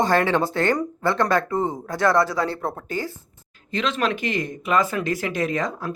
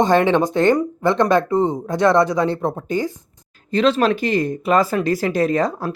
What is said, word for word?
Hi అండి, నమస్తే. Welcome back to రజా రాజధాని ప్రాపర్టీస్. ఈరోజు మనకి క్లాస్ అండ్ డీసెంట్ ఏరియా అంత